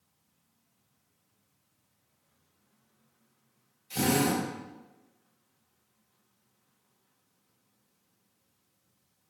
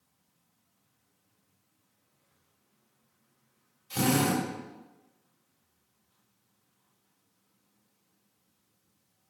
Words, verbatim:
(no speech)